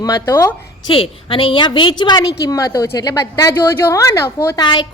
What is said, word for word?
કિંમતો છે અને અહીંયા વેચવાની કિંમતો છે એટલે બધા જોજો હો, નફો થાય